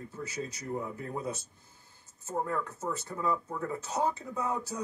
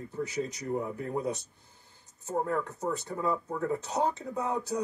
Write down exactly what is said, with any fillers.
We appreciate you uh, being with us for America First. Coming up, we're going to talking about uh,